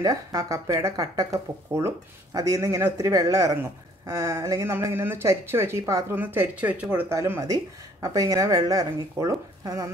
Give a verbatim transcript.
ആ കപ്പയുടെ കട്ടൊക്കെ പൊക്കോളും. അതിൽ നിന്ന് ഇങ്ങനെ ഒത്തിരി വെള്ളം ഇറങ്ങും. അല്ലെങ്കിൽ നമ്മളിങ്ങനെ ഒന്ന് ചരിച്ച് വെച്ച് ഈ പാത്രം ഒന്ന് ചരിച്ച് വെച്ച് കൊടുത്താലും മതി. അപ്പോൾ ഇങ്ങനെ വെള്ളം ഇറങ്ങിക്കോളും.